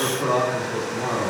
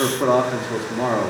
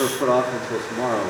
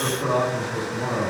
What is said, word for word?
put off until tomorrow.